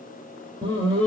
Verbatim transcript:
Mm-hmm.